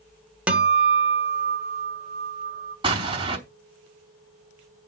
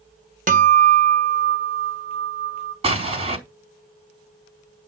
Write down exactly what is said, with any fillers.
(no speech)